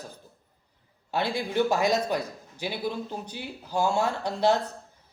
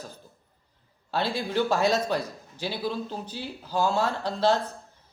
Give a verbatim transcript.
असतो आणि ते व्हिडिओ पाहायलाच पाहिजे, जेणेकरून तुमची हवामान अंदाज